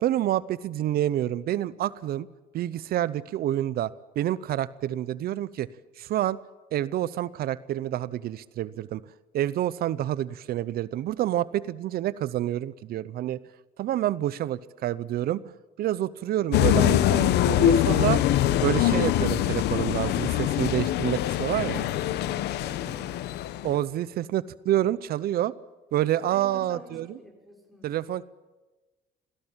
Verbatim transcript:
Ben o muhabbeti dinleyemiyorum. Benim aklım bilgisayardaki oyunda, benim karakterimde. Diyorum ki şu an evde olsam karakterimi daha da geliştirebilirdim. Evde olsam daha da güçlenebilirdim. Burada muhabbet edince ne kazanıyorum ki diyorum. Hani tamamen boşa vakit kaybı diyorum. Biraz oturuyorum böyle. Sonra böyle şey yapıyorum telefonumdan. Zil sesini değiştirme kısmı var ya. O zil sesine tıklıyorum, çalıyor. Böyle aa diyorum. Telefon